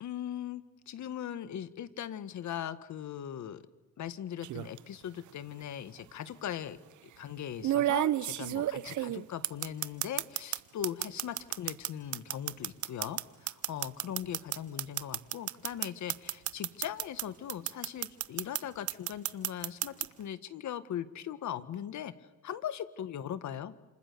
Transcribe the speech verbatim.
음 지금은 이 일단은 제가 그 말씀드렸던 기가 에피소드 때문에 이제 가족과의 관계에 있어서 Nolan et 제가 뭐 ciseaux et 같이 crayon. 가족과 보내는데 또 해 스마트폰을 드는 경우도 있고요. 어 그런 게 가장 문제인 것 같고 그다음에 이제 직장에서도 사실 일하다가 중간중간 스마트폰을 챙겨 볼 필요가 없는데 한 번씩 또 열어 봐요.